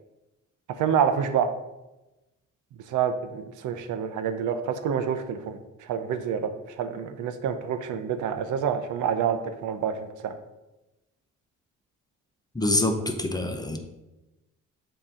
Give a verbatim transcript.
حرفيا ما يعرفوش بعض بسبب السوشيال والحاجات دي. لو خلاص كله مشغول في التليفون، مش حد مفيش زيارات، مش حد، في ناس كده ما بتخرجش من بيتها اساسا عشان هم قاعدين على التليفون اربعة وعشرين ساعه. بالظبط كده.